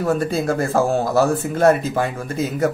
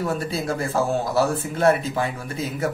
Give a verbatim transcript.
வந்துட்டு எங்க பிளேஸ் ஆகும், அதாவது சிங்குலாரிட்டி பாயிண்ட் வந்துட்டு எங்க